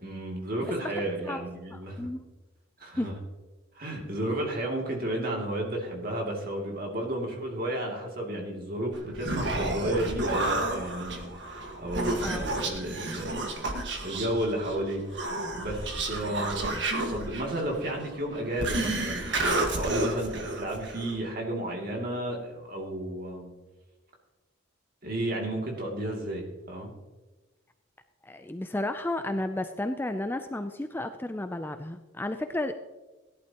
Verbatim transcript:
إمم، ظروف بس الحياة باحس ساعات يعني اهم. ظروف الحياة ممكن تبعدنا عن هوايات بنحبها، بس هو بيبقى برضه هو مشروع الهواية على حسب يعني الظروف بتسمح بالهواية دي والّا لأ يعني، أو ال ال الجو اللي حواليك. بس صد مثلًا لو في عندِك يوم إجازة مثلًا، تقعدي مثلًا تلعبي فيه حاجة معيّنة أو إيه يعني ممكن تقضّيها إزاي؟ فاهمة؟ بصراحة أنا باستمتع إن أنا أسمع موسيقى أكتر ما بالعبها، على فكرة